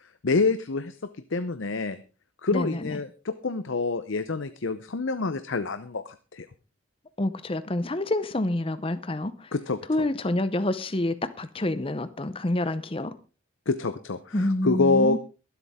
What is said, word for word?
매주 했었기 때문에 그로 네네네. 인해 쪼끔 더 예전의 기억이 선명하게 잘 나는 것 같아요. 어 그쵸. 약간 상징성이라고 할까요? 그쵸, 그쵸. 토요일 저녁 여섯 시에 딱 박혀 있는 어떤 강렬한 기억. 그쵸, 그쵸. 그거 음.